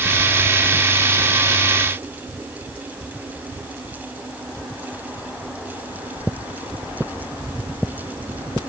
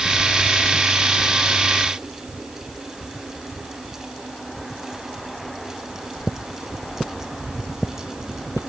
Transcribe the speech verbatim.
(no speech)